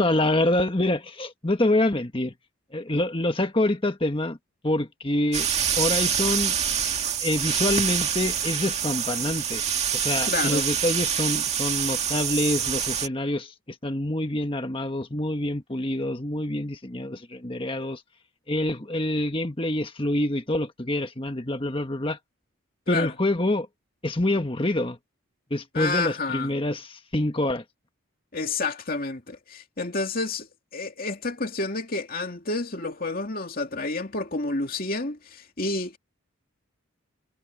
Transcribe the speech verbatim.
No, la verdad, mira, no te voy a mentir. eh, Lo, lo saco ahorita a tema porque Horizon eh, visualmente es despampanante. O sea, los Claro. detalles son, son notables, los escenarios están muy bien armados, muy bien pulidos, muy bien diseñados y rendereados. El, el gameplay es fluido y todo lo que tú quieras y mande, bla, bla, bla, bla, bla. Pero el Claro. juego es muy aburrido después de las Ajá. primeras cinco horas. Exactamente. Entonces, e- esta cuestión de que antes los juegos nos atraían por cómo lucían y